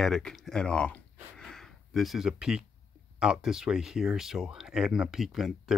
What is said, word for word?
attic at all. This is a peak out this way here, so adding a peak vent there